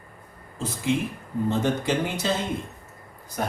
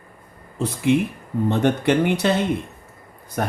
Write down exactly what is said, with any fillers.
उसकी मदद करनी चाहिए।